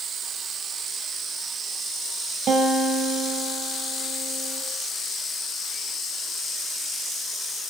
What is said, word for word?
(no speech)